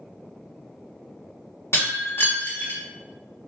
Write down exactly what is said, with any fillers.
(no speech)